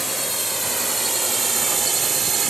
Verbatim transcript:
(no speech)